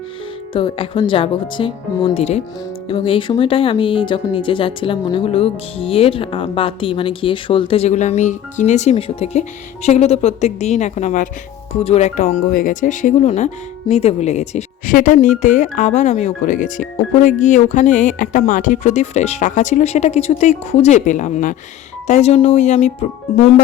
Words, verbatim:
তো এখন যাব হচ্ছে মন্দিরে। এবং এই সময়টায় আমি যখন নিচে যাচ্ছিলাম মনে হলো ঘিয়ের বাতি মানে ঘিয়ের সলতে যেগুলো আমি কিনেছি মিশো থেকে, সেগুলো তো প্রত্যেক দিন এখন আমার পুজোর একটা অঙ্গ হয়ে গেছে, সেগুলো না নিতে ভুলে গেছি। সেটা নিতে আবার আমি ওপরে গেছি। ওপরে গিয়ে ওখানে একটা মাটির প্রদীপ ফ্রেশ রাখা ছিল, সেটা কিছুতেই খুঁজে পেলাম না। তাই জন্য ওই আমি মোমবাতি